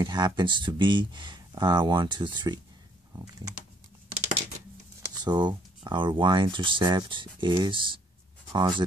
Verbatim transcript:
it happens to be uh, one, two, three. Okay. So our y-intercept is positive